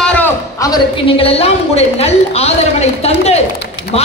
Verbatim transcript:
அவருக்கு நீங்கள் எல்லாம் உங்களுடைய நல் ஆதரவனை தந்து